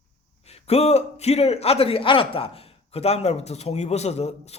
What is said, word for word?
그 길을 아들이 알았다. 그 다음날부터 송이버섯을